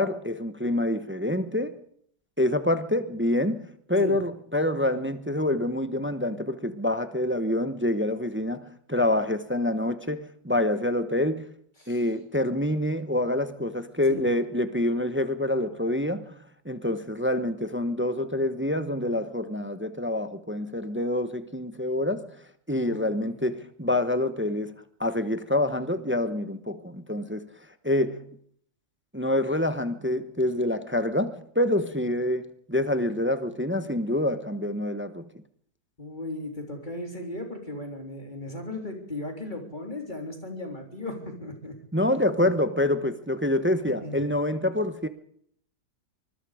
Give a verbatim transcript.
es un clima diferente, esa parte bien, pero, pero realmente se vuelve muy demandante porque es bájate del avión, llegue a la oficina, trabaje hasta en la noche, váyase al hotel, eh, termine o haga las cosas que le, le pide uno el jefe para el otro día. Entonces realmente son dos o tres días donde las jornadas de trabajo pueden ser de doce, quince horas y realmente vas al hotel es a seguir trabajando y a dormir un poco. Entonces eh, no es relajante desde la carga, pero sí de, de salir de la rutina, sin duda cambia uno de la rutina. Uy, y te toca ir seguido porque, bueno, en, e- en esa perspectiva que lo pones ya no es tan llamativo. No, de acuerdo, pero pues lo que yo te decía, el noventa por ciento